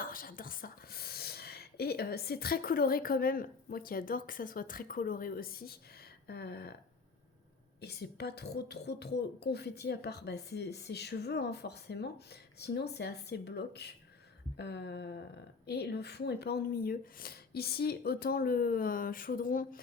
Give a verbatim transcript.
Oh, j'adore ça. Et euh, c'est très coloré quand même. Moi qui adore que ça soit très coloré aussi. Euh, et c'est pas trop trop trop confetti à part bah, ses, ses cheveux hein, forcément. Sinon c'est assez bloc. Euh, et le fond est pas ennuyeux. Ici autant le euh, chaudron